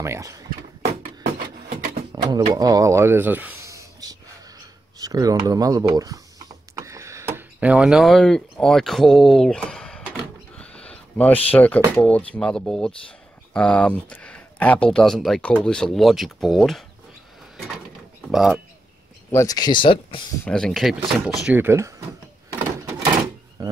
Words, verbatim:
Man. I wonder what. Oh, hello, there's a screwed onto the motherboard. Now, I know I call most circuit boards motherboards. Um, Apple doesn't, they call this a logic board. But let's kiss it, as in keep it simple, stupid.